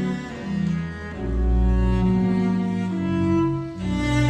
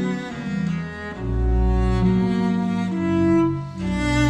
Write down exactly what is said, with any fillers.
(no speech)